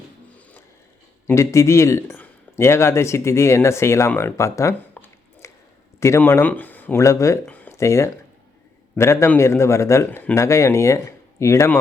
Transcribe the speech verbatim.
இன்று திதியில் ஏகாதசி திதியில் என்ன செய்யலாம் பார்த்தா, திருமணம், உழவு செய்த, விரதம் இருந்து வருதல், நகை அணிய, இடம்